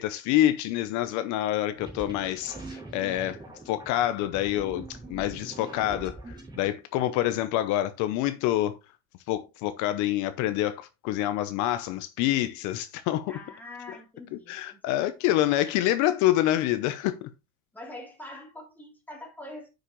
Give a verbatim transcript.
fitness, nas, na hora que eu tô mais é, focado, daí eu mais desfocado, daí como por exemplo agora, tô muito fo focado em aprender a cozinhar umas massas, umas pizzas, então ah, aquilo, né? Equilibra tudo na vida. Mas aí tu faz um pouquinho de cada coisa